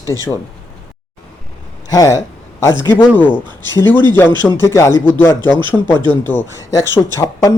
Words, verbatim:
Station. হ্যাঁ, আজকে বলবো শিলিগুড়ি জংশন থেকে আলিপুরদুয়ার জংশন পর্যন্ত একশো ছাপ্পান্ন